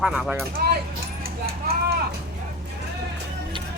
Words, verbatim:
ผ่านหาใส่กัน